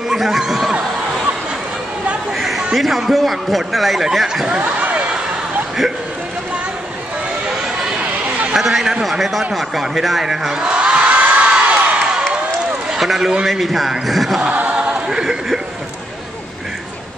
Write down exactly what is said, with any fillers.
นี่ครับนี่ทำเพื่อหวังผลอะไรเหรอเนี่ยถ้าจะให้นัดถอดให้ต้อนถอดก่อนให้ได้นะครับเพราะนัดรู้ว่าไม่มีทาง